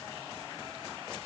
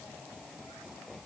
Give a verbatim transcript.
(no speech)